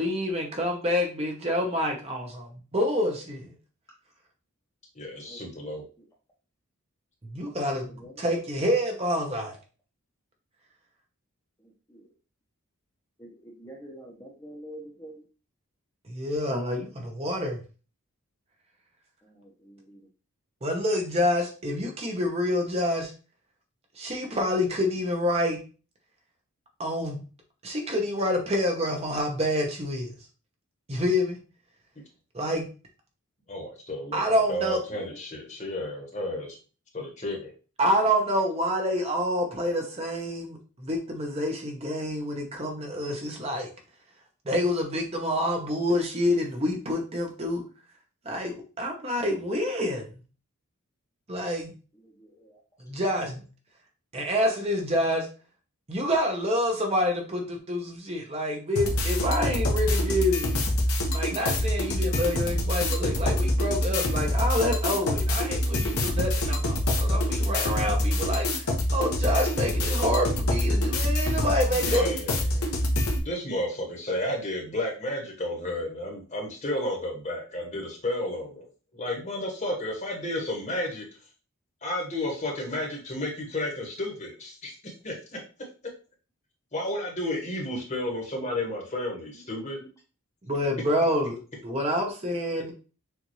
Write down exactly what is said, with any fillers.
leave and come back, bitch, your mic on some bullshit. Yeah, it's super low. You gotta take your headphones out. Yeah, you got the water. But look, Josh, if you keep it real, Josh, she probably couldn't even write on. She couldn't even write a paragraph on how bad you is. You hear me? Like, oh, I, I don't know. Kind of shit. She ass, her ass started tripping. I don't know why they all play the same victimization game when it comes to us. It's like they was a victim of our bullshit and we put them through. Like, I'm like, when? Like, Josh, and answer this, Josh, you gotta love somebody to put them through some shit. Like, bitch, if I ain't really did it, like, not saying you didn't love your ex-wife, but look, like, we broke up, like, all that's over. I ain't putting you through nothing no more. So don't be running around people like, oh, Josh making it hard for me to do it. Ain't nobody making it. This motherfucker say I did black magic on her and I'm I'm still on her back. I did a spell on her. Like, motherfucker, if I did some magic, I'd do a fucking magic to make you quit acting stupid. Why would I do an evil spell on somebody in my family, stupid? But bro, what I'm saying